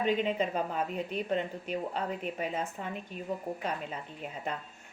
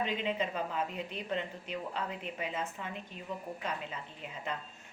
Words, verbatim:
Brigade કરવામાં આવી હતી, પરંતુ તેઓ આવે તે પહેલા સ્થાનિક યુવકો કામે લાગી ગયા હતા.